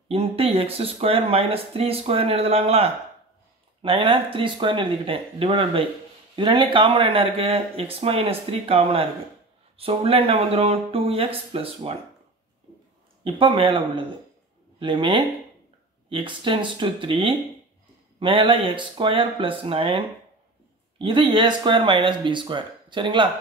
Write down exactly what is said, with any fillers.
into x square minus three square எழுதலாங்களா nine r three square எழுதிக்கிட்டேன் divided by இது ரெண்டுலயும் காமனா என்ன இருக்கு x minus three காமனா இருக்கு சோ உள்ள என்ன வந்துரும் two x plus one இப்போ மேல உள்ளது limit x tends to three மேல x square plus nine இது a square minus b square சரிங்களா